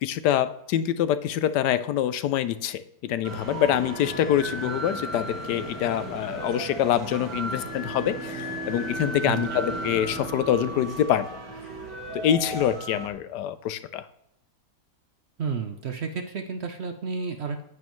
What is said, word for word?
কিছুটা চিন্তিত বা কিছুটা তারা এখনো সময় নিচ্ছে এটা নিয়ে ভাবার। বাট আমি চেষ্টা করেছি বহুবার যে তাদেরকে এটা আ অবশ্যই একটা লাভজনক ইনভেস্টমেন্ট হবে এবং এখান থেকে আমি হুম। তাদেরকে সফলতা অর্জন করে দিতে পারব। তো এই ছিল আরকি আমার আ প্রশ্নটা। হুম, তো সেক্ষেত্রে কিন্তু আসলে আপনি আরেক